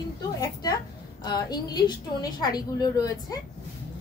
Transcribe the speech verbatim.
কিন্তু একটা ইংলিশ টোনে শাড়িগুলো রয়েছে।